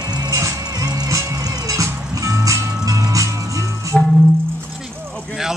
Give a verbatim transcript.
Okay. Now